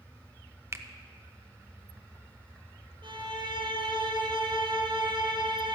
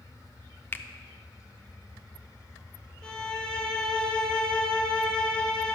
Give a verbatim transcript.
(no speech)